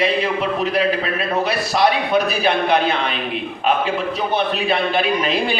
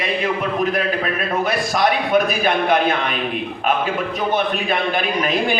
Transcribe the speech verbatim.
के ऊपर पूरी तरह डिपेंडेंट हो गए, सारी फर्जी जानकारियां आएंगी, आपके बच्चों को असली जानकारी नहीं मिलेगी।